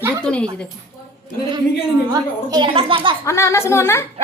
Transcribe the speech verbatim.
বুতুনি হয়েছে দেখো। না না শুনো না